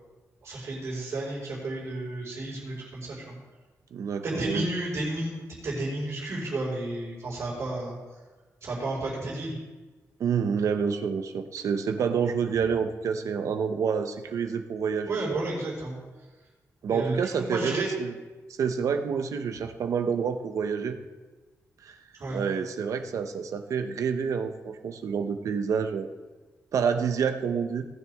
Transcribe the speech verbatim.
Ça fait des années qu'il n'y a pas eu de séisme ou des trucs comme ça, tu vois. Peut-être des, minu, des, min, peut-être des minuscules, tu vois, mais enfin, ça n'a pas, ça pas impacté l'île. Mmh, ouais, bien sûr, bien sûr. C'est pas dangereux d'y aller, en tout cas, c'est un endroit sécurisé pour voyager. Ouais, voilà, exactement. Bah, en euh, tout cas, ça fait rêver. C'est vrai que moi aussi, je cherche pas mal d'endroits pour voyager. Ouais. Ouais, c'est vrai que ça, ça, ça fait rêver, hein, franchement, ce genre de paysage paradisiaque, comme on dit.